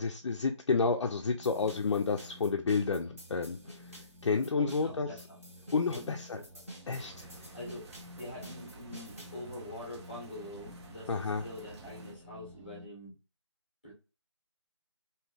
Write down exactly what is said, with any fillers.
das sieht genau, also sieht so aus, wie man das von den Bildern ähm, kennt und Und so. noch Das besser. und noch besser. Echt? Also, wir hatten ein Overwater Bungalow. Das ist Aha. so das eigenes Haus über dem